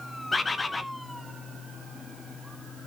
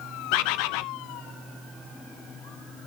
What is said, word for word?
(no speech)